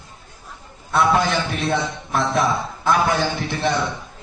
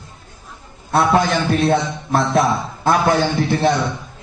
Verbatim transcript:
Apa yang dilihat mata, apa yang didengar